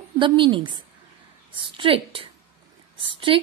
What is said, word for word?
the meanings. Strict. Strict